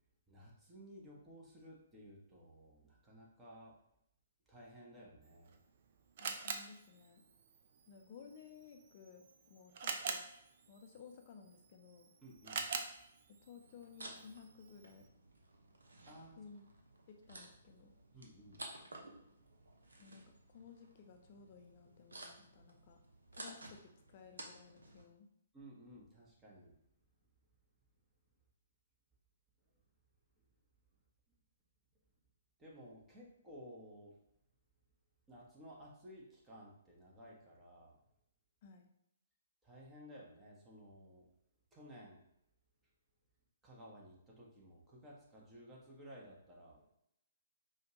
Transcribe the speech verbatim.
夏に旅行するっていうとなかなか大変だよね。大変ですね。ゴールデンウィークもちょっと私大阪なんですけど、うんうん、東京ににはくぐらい行ってきたんですけど、うんうん、なんかこの時期がちょうどいいなって思いました。なんかテラス席使えるぐらいの気温。うんうん、確かに。でも結構夏の暑い期間って長いからはい。大変だよね。その去年香川に行った時もくがつかじゅうがつぐらいだったら